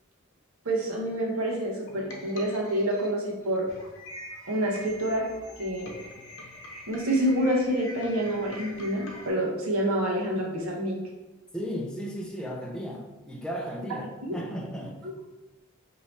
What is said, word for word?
Pues a mí me parece súper interesante y lo conocí por una escritora que no estoy segura si era italiana o argentina, pero se llamaba Alejandra Pizarnik. Sí, sí, sí, sí, Argentina. ¿Y qué Argentina?